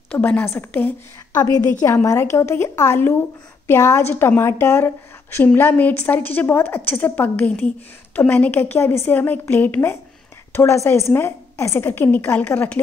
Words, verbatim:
तो बना सकते हैं। अब ये देखिए हमारा क्या होता है कि आलू, प्याज, टमाटर, शिमला मिर्च सारी चीज़ें बहुत अच्छे से पक गई थी। तो मैंने क्या किया, अब इसे हम एक प्लेट में थोड़ा सा इसमें ऐसे करके निकाल कर रख लिया।